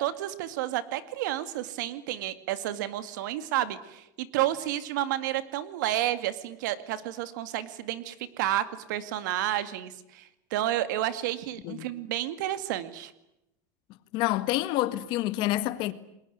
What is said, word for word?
todas as pessoas, até crianças, sentem e essas emoções, sabe? E trouxe isso de uma maneira tão leve, assim, que, a, que as pessoas conseguem se identificar com os personagens. Então, eu, eu achei que um filme bem interessante. Não, tem um outro filme que é nessa pegada